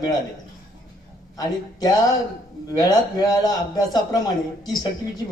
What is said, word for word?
मिळाले आणि त्या वेळात मिळाल्या अभ्यासाप्रमाणे ती सटवीची